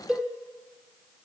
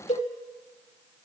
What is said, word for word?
(no speech)